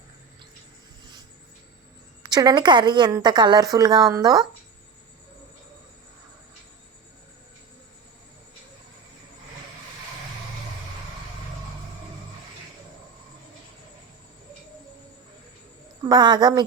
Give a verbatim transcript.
చూడండి కర్రీ ఎంత కలర్ఫుల్గా ఉందో. బాగా మిక్స్